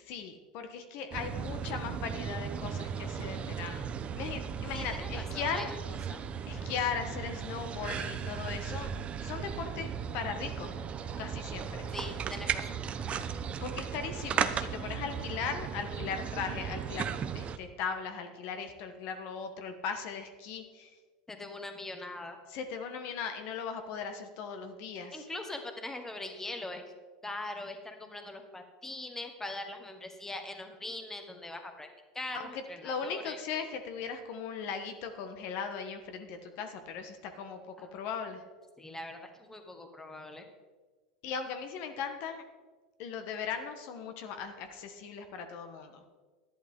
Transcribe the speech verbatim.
Sí, porque es que hay mucha más variedad de cosas que hacer en verano. Imagi- ¿Qué Imagínate, me pasó? esquiar, Dime cosas. esquiar, hacer snowboard y todo eso son deportes para ricos, casi siempre. Sí, tenés razón. Porque es carísimo. Si te pones a alquilar, alquilar trajes, alquilar este, tablas, alquilar esto, alquilar lo otro, el pase de esquí, Se te va una millonada. se te va una millonada y no lo vas a poder hacer todos los días. Incluso el patinaje sobre hielo es caro, estar comprando los patines, pagar las membresías en los rines donde vas a practicar, los Aunque la única entrenadores. opción es que tuvieras como un laguito congelado ahí enfrente de tu casa, pero eso está como poco probable. Sí, la verdad es que es muy poco probable. Y aunque a mí sí me encantan, los de verano son mucho más accesibles para todo el mundo.